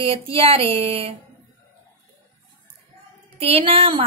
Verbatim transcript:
ત્યારે તેના